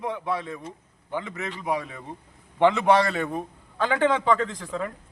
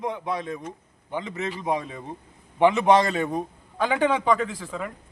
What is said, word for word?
బాగలేవు, బండ్లు బ్రేకులు బాగలేవు, బండ్లు బాగలేవు అని అంటే నాకు పక్క తీసేస్తారండి.